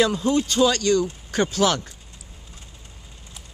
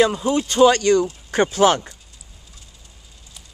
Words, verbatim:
Who taught you Kerplunk?